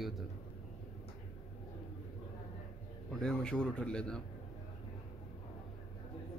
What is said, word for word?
ډېر مشهور هوټل دی دا.